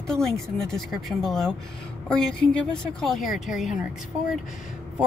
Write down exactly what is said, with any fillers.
the links in the description below, or you can give us a call here at Terry Hendricks Ford